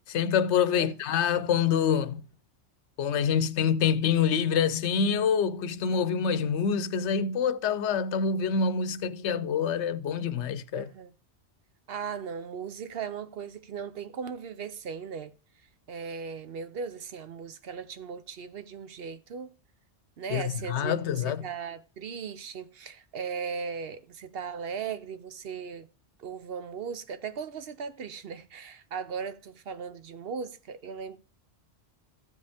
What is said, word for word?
Sempre aproveitar quando, quando a gente tem um tempinho livre assim, eu costumo ouvir umas músicas aí, pô, tava, tava ouvindo uma música aqui agora, é bom demais, cara. Aham. Ah, não, música é uma coisa que não tem como viver sem, né? É, meu Deus, assim, a música ela te motiva de um jeito, né? Assim, às vezes Exato, você exato. tá triste, é, você tá alegre, você ouve uma música, até quando você tá triste, né? Agora, tu falando de música, eu lembro